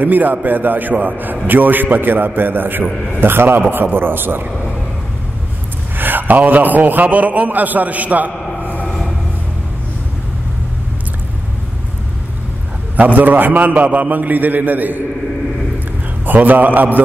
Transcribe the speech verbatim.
میرا پیدا شو جوش پکې را پیدا شو د خراب خبر اثر او د خو خبر ام اثر شتا. عبدالرحمن بابا منګ لیدلی نه دی خدا عبد